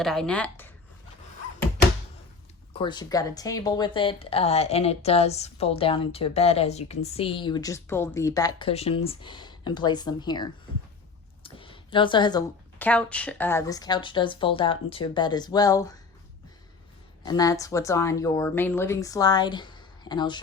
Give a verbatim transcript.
dinette. Of course, you've got a table with it, uh, and it does fold down into a bed. As you can see, you would just pull the back cushions and place them here. It also has a couch. Uh, this couch does fold out into a bed as well. And that's what's on your main living slide. And I'll show